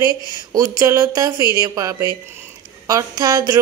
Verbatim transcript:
উজ্জ্বলতা ফিরে পাবে। অর্থাৎ